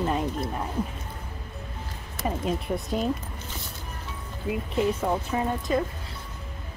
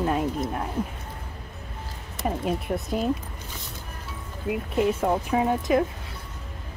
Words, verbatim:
ninety-nine. Kind of interesting. Briefcase alternative.